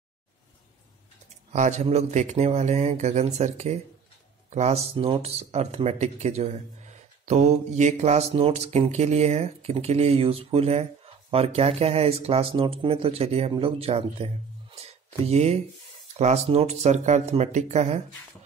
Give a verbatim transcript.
आज हम लोग देखने वाले हैं गगन सर के क्लास नोट्स अर्थमेटिक के जो है। तो ये क्लास नोट्स किनके लिए है, किनके लिए यूज़फुल है और क्या क्या है इस क्लास नोट्स में, तो चलिए हम लोग जानते हैं। तो ये क्लास नोट्स सर का अर्थमेटिक का है